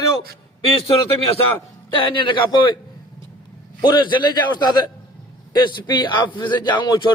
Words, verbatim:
इस सूरत में असा टहने खां पोइ पूरे ज़िले जा उस्ताद एस पी ऑफिस जाऊं